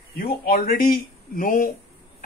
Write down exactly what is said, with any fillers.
You already know